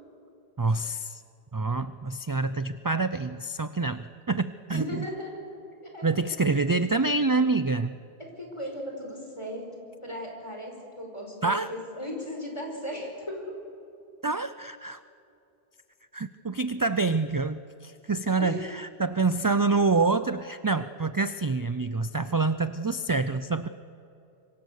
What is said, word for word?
Nossa, ó, a senhora tá de parabéns, só que não. Vai ter que escrever dele também, né, amiga? É porque com ele tava tudo certo. Pra- parece que eu gosto Tá, das coisas antes de dar certo. tá. O que que tá bem? O que que a senhora tá pensando no outro? Não, porque assim, amiga, você tá falando que tá tudo certo. Você tá